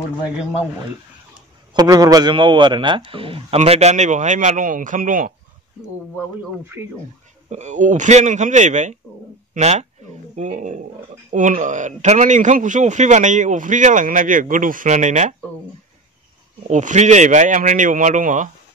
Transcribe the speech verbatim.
हरबाजों मावबाय हरब्रै हरबाजों मावो आरो ना ओमफ्राय दा नैबावहाय मा दङ ओंखाम दङ अफ्रि दं अफ्रियानो ओंखाम जाहैबाय ना थारमाने ओंखामखौसो अफ्रि बानायो अफ्रि जालाङोना बेयो गोदौ फुनानै ना अफ्रि जाहैबाय ओमफ्राय नैबाव मा दङ